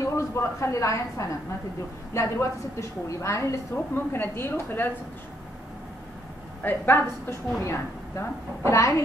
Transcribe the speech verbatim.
يقولوا اصبر خلي العيان سنه ما تديله، لا دلوقتي ست شهور، يبقى عيان الستروك ممكن اديله خلال ست شهور بعد ست شهور يعني. تمام. العيان